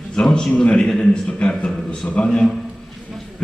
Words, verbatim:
Załącznik numer jeden jest to karta do głosowania.